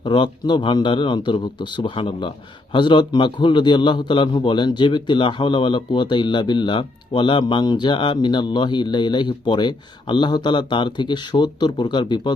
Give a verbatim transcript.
রত্ন ভাণ্ডারের অন্তর্ভুক্ত। সুবহানাল্লাহ। হযরত মাকহুল রাদিয়াল্লাহু তাআলা আনহু বলেন, যে ব্যক্তি লা হাওলা ওয়ালা কুওয়াতা ইল্লা বিল্লাহ ওয়ালা মানজাআ মিনাল্লাহি ইল্লা ইলাইহি পড়ে, আল্লাহ তাআলা তার থেকে সত্তর প্রকার বিপদ